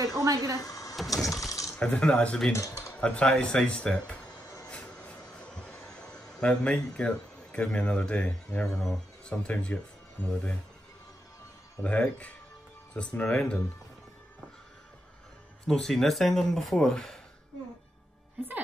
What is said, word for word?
Oh my goodness. I don't know, I mean, I'd try to sidestep. That might get, give me another day, you never know. Sometimes you get another day. What the heck? Just an ending. I've not seen this ending before.